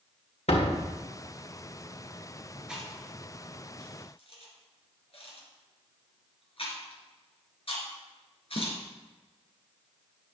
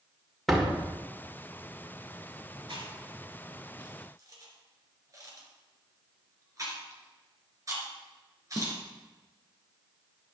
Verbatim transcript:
(no speech)